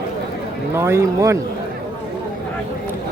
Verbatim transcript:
Neumann.